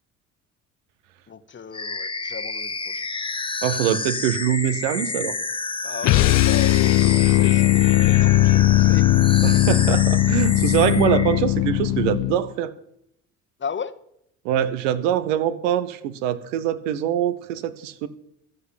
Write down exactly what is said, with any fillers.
Donc heu, ouais, j'ai abandonné le projet. Ah, faudrait peut-être que je loue mes services alors. Ah ouais, bah, heu, je connais quelqu'un, je te le conseille. Parce que c'est vrai que moi, la peinture, c'est quelque chose que j'adore faire. Ah ouais? Ouais, j'adore vraiment peindre, je trouve ça très apaisant, très satisfait